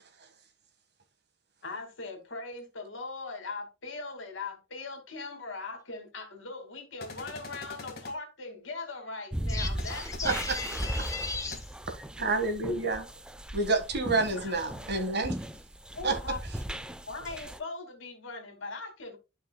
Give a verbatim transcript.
I said, praise the Lord. I feel it. I feel Kimber. I can I, look. We can run around the park together right now. That's hallelujah. We got two runners now. Amen. Well, I ain't supposed to be running, but I can.